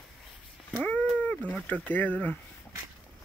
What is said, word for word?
Ah, tengok cakap tu lah.